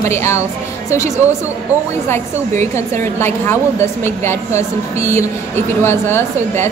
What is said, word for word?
somebody else. So she's also always like so very considerate, like how will this make that person feel if it was her. So that's